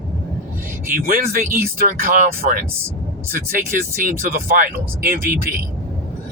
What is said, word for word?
He wins the Eastern Conference to take his team to the finals, M V P.